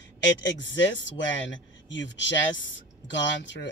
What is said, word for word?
It exists when you've just gone through